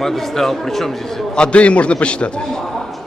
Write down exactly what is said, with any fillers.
Магазин сдал, при чем здесь? А де її можна почитати?